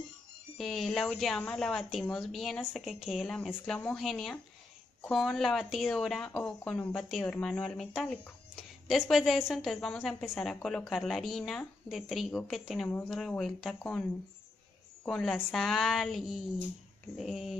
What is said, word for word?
eh, la auyama la batimos bien hasta que quede la mezcla homogénea con la batidora o con un batidor manual metálico. Después de eso, entonces vamos a empezar a colocar la harina de trigo que tenemos revuelta con, con la sal y eh,